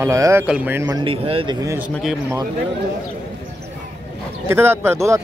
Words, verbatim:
माल आया है कल मेन मंडी है, देखेंगे जिसमें कि कितने दांत पर है? दो दांत